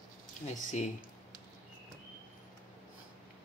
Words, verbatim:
I see